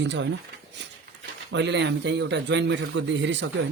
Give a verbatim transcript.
दिन्छ हैन। अहिलेलाई हामी चाहिँ एउटा जोइन मेथडको हेरिसक्यो हैन।